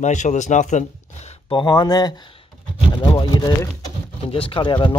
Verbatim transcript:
Make sure there's nothing behind there. And then what you do, you can just cut out a